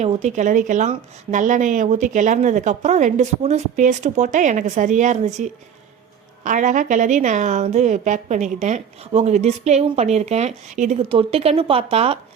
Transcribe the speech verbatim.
ஊற்றி கிளறிக்கலாம். நல்லெண்ணெயை ஊற்றி கிளறினதுக்கப்புறம் ரெண்டு ஸ்பூனு பேஸ்ட்டு போட்டேன். எனக்கு சரியாக இருந்துச்சு. அழகாக கிளறி நான் வந்து பேக் பண்ணிக்கிட்டேன். உங்களுக்கு டிஸ்பிளேவும் பண்ணியிருக்கேன். இதுக்கு தொட்டுக்கன்னு பார்த்தா